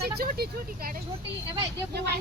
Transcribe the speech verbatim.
छोटी छोटी गाड़ी छोटी